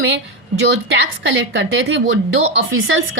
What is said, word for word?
में जो tax collect करते थे वो दो ऑफिसर्स